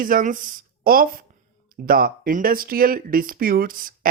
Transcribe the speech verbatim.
provisions of the Industrial Disputes Act.